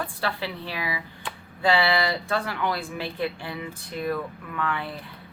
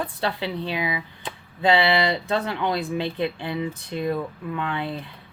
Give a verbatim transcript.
stuff in here that doesn't always make it into my